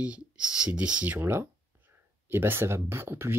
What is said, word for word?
ces décisions-là, et ben ça va beaucoup plus